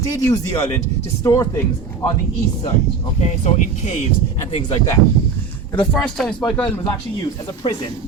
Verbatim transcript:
did use the island to store things on the east side, okay, so in caves and things like that. Now, the first time Spike Island was actually used as a prison